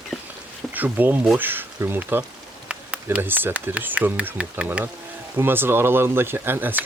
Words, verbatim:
Şu bomboş yumurta elə hissettirir. Sönmüş muhtemelen. Bu mesela aralarındaki en eski